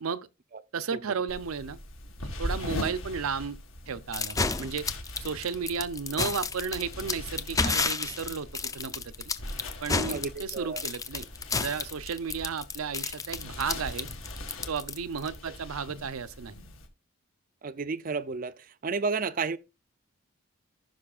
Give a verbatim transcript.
मग वाह! तसं खूपच. ठरवल्यामुळे ना, थोडा मोबाईल पण लांब ठेवता आला मला. म्हणजे सोशल मीडिया न वापरणं हे पण नैसर्गिक आहे हे विसरलो होतो कुठे ना कुठेतरी. पण अगदी ते सुरू खरं. केलं की नाही जरा सोशल मीडिया हा आपल्या आयुष्याचा एक भाग आहे. तो अगदी महत्त्वाचा भागच आहे असं नाही. अगदी खरं बोललात आणि बघा ना काही